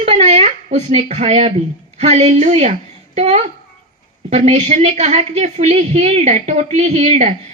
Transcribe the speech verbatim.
बनाया, उसने खाया भी। हालेलुया। तो परमेश्वर ने कहा कि ये फुली हील्ड है, टोटली हील्ड है।